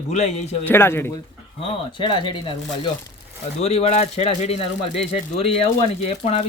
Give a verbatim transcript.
ભૂલાઈ જાય છે છેડા છેડી હા છેડા છેડીના રૂમાલ જો દોરી વાળા છેડા છેડીના રૂમાલ બે સેટ દોરી આવવાની છે એ પણ આવી